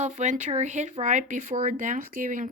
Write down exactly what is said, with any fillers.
of winter hit right before Thanksgiving